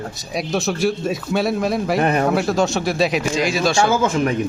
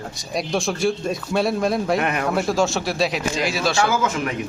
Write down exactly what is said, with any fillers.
আচ্ছা এক দর্শক মেলেন মেলেন ভাই আমরা একটু দর্শকদের দেখাইতে চাই এই যে দর্শক